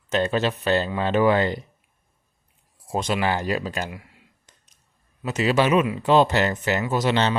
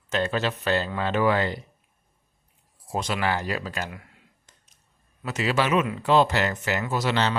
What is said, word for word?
แต่ก็จะแฝงมาด้วยโฆษณาเยอะเหมือนกันมือถือบางรุ่นก็แผงแฝงโฆษณามา